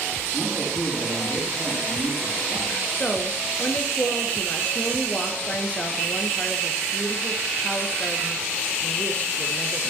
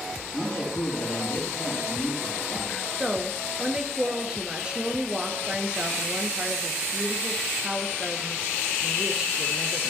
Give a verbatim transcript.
So, when they quarreled too much, he only walked by himself in one part of the beautiful palace garden and wished he had never